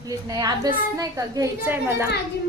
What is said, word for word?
नाही, अभ्यास नाही का घ्यायचा आहे मला.